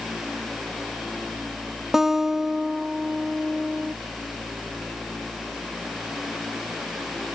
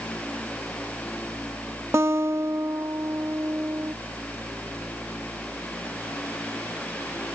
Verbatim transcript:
(no speech)